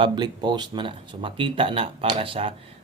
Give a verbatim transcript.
public post man na. So makita na para sa